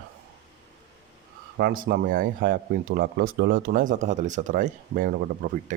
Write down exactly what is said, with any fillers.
runs නවයයි හයක් win තුනක් Los dollar තුනයි සත හතළිස් හතරයි මේ වෙනකොට ප්‍රොෆිට්